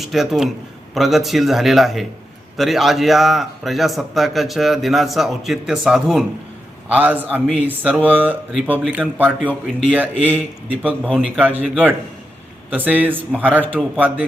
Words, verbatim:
दृष्ट्यातून प्रगतशील झालेला आहे। तरी आज या प्रजासत्ताकाच्या दिनाचं औचित्य साधून आज आम्ही सर्व रिपब्लिकन पार्टी ऑफ इंडिया ए दीपक भाऊ निकाळजे गट तसेच महाराष्ट्र उपाध्यक्ष